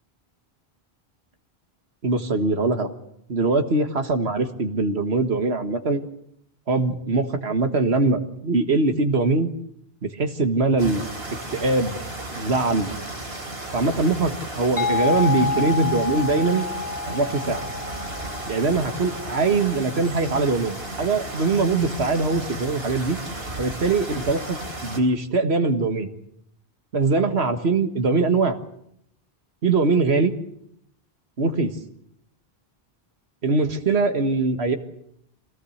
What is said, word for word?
بص يا كبير، هقول لك على حاجة. دلوقتي حسب معرفتك بالهرمون الدوبامين عامة، هو مخك عامة لما بيقل فيه الدوبامين بتحس بملل، اكتئاب، زعل. فعامة مخك هو غالبا بيكريز الدوبامين دايما اربعة وعشرين ساعة. يعني دايما هتكون عايز انك تعمل حاجة على دوبامين، حاجة دوبامين مربوط بالسعادة او السيكونين والحاجات دي. فبالتالي انت مخك بيشتاق دايما للدوبامين. بس زي ما احنا عارفين الدوبامين انواع، في دوبامين غالي ورخيص. المشكلة ان